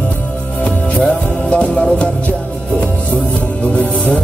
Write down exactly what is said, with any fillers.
C'è un dollaro d'argento sul fondo del seno.